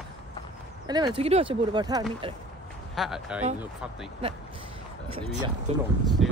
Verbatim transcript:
Eller tycker du att jag borde varit här mer? Här? Jag har ingen ja. uppfattning. Nej. Det är ju jättelångt. Det är